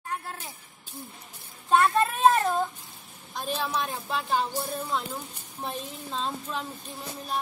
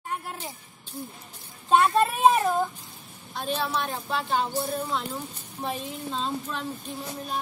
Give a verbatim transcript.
क्या कर रहे क्या कर रहे यारो? अरे हमारे अब्बा क्या बोल रहे मालूम, भाई नाम पूरा मिट्टी में मिला